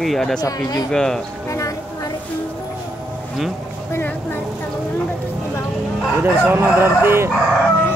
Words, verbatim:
Wih, ada sapi juga. Hmm? Udah di sana berarti.